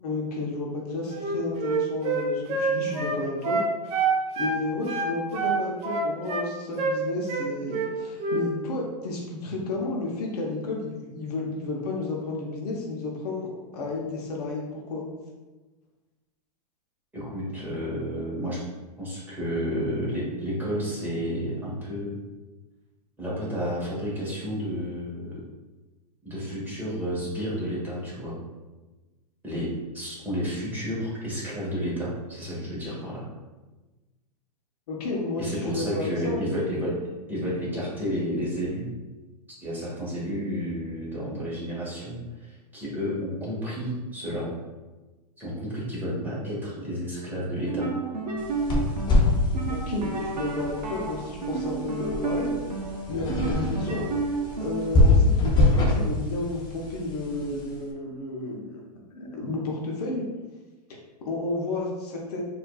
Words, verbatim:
OK, je vois. Bah, déjà, c'est très intéressant, heu, ce que tu dis, je suis d'accord avec toi et ouais, je suis un peu d'accord avec toi. Pour moi, c'est ça le business, c'est mais toi, t'expliquerais comment le fait qu'à l'école, ils v ils veulent ils veulent pas nous apprendre le business, ils nous apprennent à être des salariés? Pourquoi? Écoute, euh, moi je pense que l'é- l'école, c'est un peu la pâte à fabrication de, de futurs euh, sbires de l'État, tu vois. Les, sont les futurs esclaves de l'État, c'est ça que je veux dire par là. OK, moi Et aussi, c'est je suis pour ça d'accord avec ça, qu'ils veulent, ils veulent, ils veulent écarter les, les élus, parce qu'il y a certains élus dans, dans les générations qui, eux, ont compris cela, qui ont compris qu'ils veulent pas être des esclaves de l'État. OK, je suis d'accord avec toi, moi aussi, je pense un peu pareil, mais à quelle raison, heu, on sait que l'État comme ça aime bien nous pomper le le le le le portefeuille. On on voit certaines